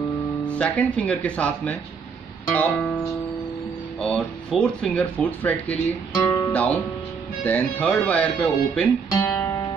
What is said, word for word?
second finger के साथ में अप और फोर्थ फिंगर फोर्थ फ्रेट के लिए डाउन, देन थर्ड वायर पे ओपन